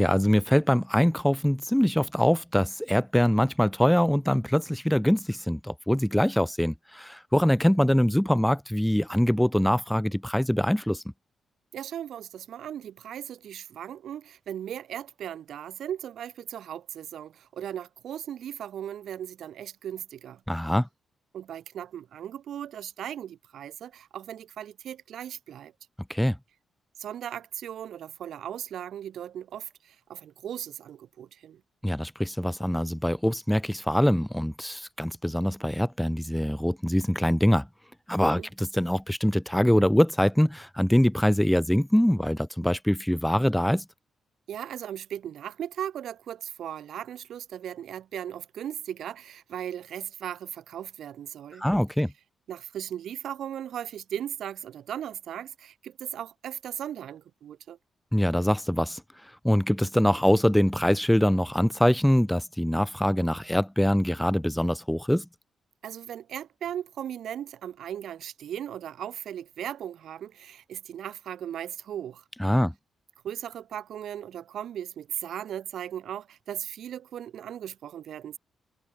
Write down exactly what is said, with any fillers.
Ja, also mir fällt beim Einkaufen ziemlich oft auf, dass Erdbeeren manchmal teuer und dann plötzlich wieder günstig sind, obwohl sie gleich aussehen. Woran erkennt man denn im Supermarkt, wie Angebot und Nachfrage die Preise beeinflussen? Ja, schauen wir uns das mal an. Die Preise, die schwanken, wenn mehr Erdbeeren da sind, zum Beispiel zur Hauptsaison. Oder nach großen Lieferungen werden sie dann echt günstiger. Aha, Und bei knappem Angebot, da steigen die Preise, auch wenn die Qualität gleich bleibt. okay. Sonderaktionen oder volle Auslagen, die deuten oft auf ein großes Angebot hin. Ja, da sprichst du was an. Also bei Obst merke ich es vor allem und ganz besonders bei Erdbeeren, diese roten, süßen kleinen Dinger. Aber Mhm. gibt es denn auch bestimmte Tage oder Uhrzeiten, an denen die Preise eher sinken, weil da zum Beispiel viel Ware da ist? Ja, also am späten Nachmittag oder kurz vor Ladenschluss, da werden Erdbeeren oft günstiger, weil Restware verkauft werden soll. Ah, okay. Nach frischen Lieferungen, häufig dienstags oder donnerstags, gibt es auch öfter Sonderangebote. Ja, da sagst du was. Und gibt es denn auch außer den Preisschildern noch Anzeichen, dass die Nachfrage nach Erdbeeren gerade besonders hoch ist? Also wenn Erdbeeren prominent am Eingang stehen oder auffällig Werbung haben, ist die Nachfrage meist hoch. Ah, Größere Packungen oder Kombis mit Sahne zeigen auch, dass viele Kunden angesprochen werden.